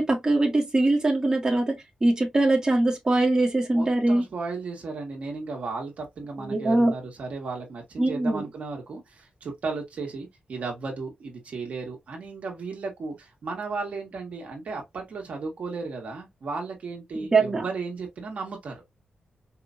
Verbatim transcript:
పక్కకు పెట్టి సివిల్స్ అనుకున్న తర్వాత ఈ చుట్టాలొచ్చి అంత స్పాయిల్ జేసేసుంటారే. మొత్తం స్పాయిల్ చేశారండి. నేనింక వాళ్ళు తప్ప ఇంక అయ్యో! మనకెవరున్నారు? సరే వాళ్ళకి నచ్చింది చేద్దాం హ్మ్. అనుకునే వరకు చుట్టాలొచ్చేసి ఇదవ్వదు, ఇది చేయలేరు అని ఇంక వీళ్ళకు మన వాళ్ళేంటండి అంటే అప్పట్లో చదువుకోలేరు గదా! వాళ్ళకేంటి నిజంగా. ఎవ్వరేం చెప్పినా నమ్ముతారు.